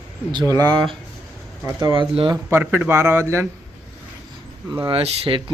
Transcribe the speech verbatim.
झोला आता वाजलं परफेक्ट बारा वाजल्यान शेट